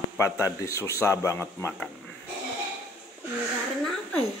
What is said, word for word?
Apa tadi susah banget makan? Karena apa ya?